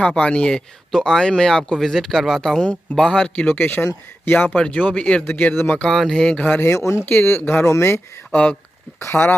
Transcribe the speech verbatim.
पानी है। तो आए मैं आपको विज़िट करवाता हूँ बाहर की लोकेशन। यहाँ पर जो भी इर्द गिर्द मकान हैं, घर हैं, उनके घरों में आ, खारा